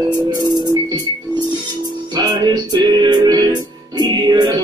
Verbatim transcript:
By His Spirit, He is